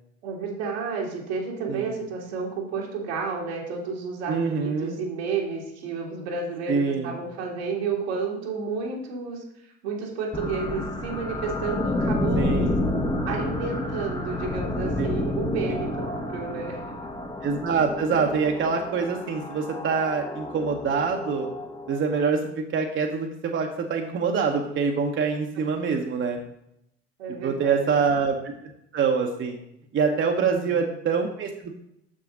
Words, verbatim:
É verdade, teve também a Sim. situação com Portugal, né, todos os apelidos Uhum. e memes que os brasileiros Sim. estavam fazendo e o quanto muitos muitos portugueses se manifestando acabou Sim. alimentando, digamos assim, Sim. o meme próprio, né. Exato, exato. E aquela coisa, assim, se você tá incomodado, às vezes é melhor você ficar quieto do que você falar que você tá incomodado, porque aí vão cair em cima mesmo, né. É Tipo, eu tenho verdade. essa percepção, assim. E até o Brasil é tão conhecido